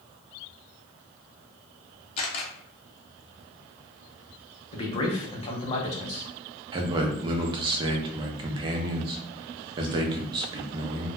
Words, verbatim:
To be brief and come to my business. Had but little to say to my companions, as they could speak knowing.